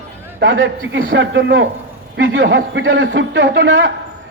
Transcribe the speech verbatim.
তাদের চিকিৎসার জন্য পিজি হসপিটালে ছুটতে হতো না,